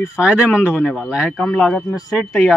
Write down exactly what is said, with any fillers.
फ़ायदेमंद होने वाला है। कम लागत में सेट तैयार